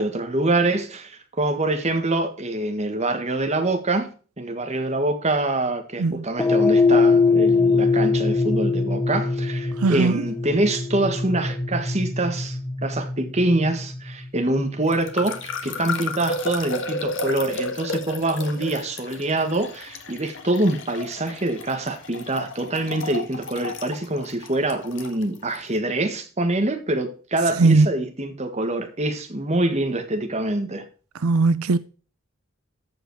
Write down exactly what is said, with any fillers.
de otros lugares, como por ejemplo en el barrio de La Boca, en el barrio de La Boca, que es justamente donde está el, la cancha de fútbol de Boca. Eh, tenés todas unas casitas, casas pequeñas en un puerto que están pintadas todas de distintos colores. Entonces vos vas un día soleado y ves todo un paisaje de casas pintadas totalmente de distintos colores. Parece como si fuera un ajedrez, ponele, pero cada sí. pieza de distinto color. Es muy lindo estéticamente. Ay, qué